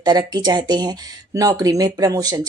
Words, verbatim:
तरक्की चाहते हैं, नौकरी में प्रमोशन